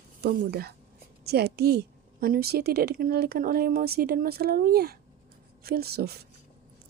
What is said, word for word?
Pemuda. Jadi, manusia tidak dikendalikan oleh emosi dan masa lalunya. Filsuf.